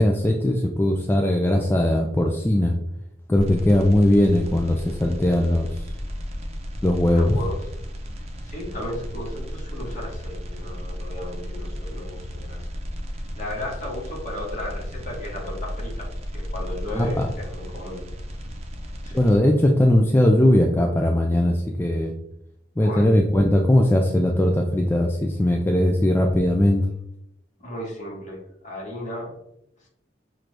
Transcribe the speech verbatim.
aceite se puede usar grasa porcina. Creo que queda muy bien cuando se saltean los, los huevos. ¿Huevos? Sí, también se puede usar. Yo suelo usar aceite, no, realmente no suelo usar grasa. La grasa uso para otra receta que es la torta frita, que cuando llueve es muy común. Sí. Bueno, de hecho está anunciado lluvia acá para mañana, así que voy a bueno. tener en cuenta cómo se hace la torta frita, así si me querés decir rápidamente. Muy simple, harina,